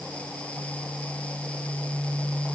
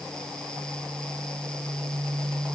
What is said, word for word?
(no speech)